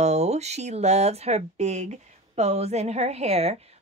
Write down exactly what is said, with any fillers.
Oh, she loves her big bows in her hair.